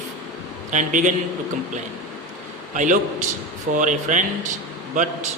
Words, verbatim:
and began to complain. I looked for a friend, but